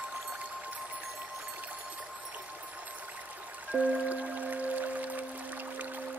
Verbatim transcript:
(no speech)